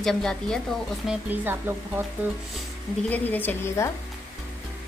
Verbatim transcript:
जम जाती है, तो उसमें प्लीज़ आप लोग बहुत धीरे धीरे चलिएगा।